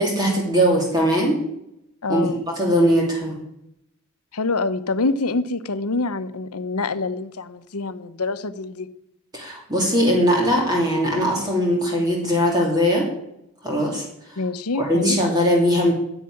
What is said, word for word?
لسه هتتجوز كمان اه. ومظبطة دنيتها. حلو قوي. طب انتي انتي كلميني عن الن- النقلة اللي انتي عملتيها من الدراسة دي لدي. بصي النقلة أنا- يعني أنا أصلا خريجة زراعة تغذية خلاص، ماشي، اوريدي حلو. شغالة بيها